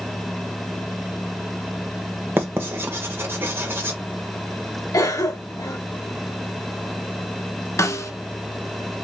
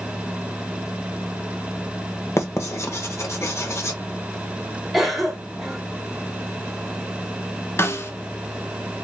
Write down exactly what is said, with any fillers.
(no speech)